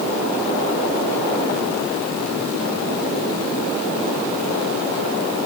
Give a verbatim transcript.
(no speech)